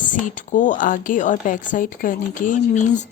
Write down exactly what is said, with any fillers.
seat को आगे और बैक साइड करने के मीन्स